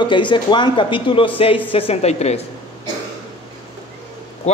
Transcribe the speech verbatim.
Lo que dice Juan capítulo seis, sesenta y tres.